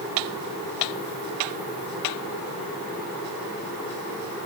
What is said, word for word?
(no speech)